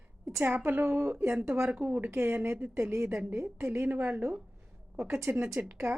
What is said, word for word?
చేపలు ఎంతవరకు ఉడికాయి అనేది తెలియదండి. తెలియని వాళ్ళు ఒక చిన్న చిట్కా